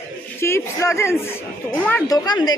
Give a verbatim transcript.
chips lozenges তোমার দোকান দেখ